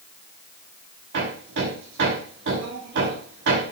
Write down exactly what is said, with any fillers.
(no speech)